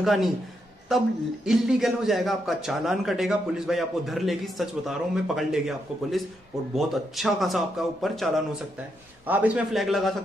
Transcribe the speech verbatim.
नहीं, तब इलीगल हो जाएगा, आपका चालान कटेगा, पुलिस भाई आपको धर लेगी, सच बता रहा हूं मैं, पकड़ लेगी आपको पुलिस, और बहुत अच्छा खासा आपका ऊपर चालान हो सकता है। आप इसमें फ्लैग लगा सकते